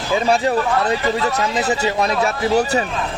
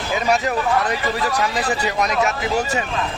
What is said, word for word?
এর মাঝেও আরো একটি অভিযোগ সামনে এসেছে। অনেক যাত্রী বলছেন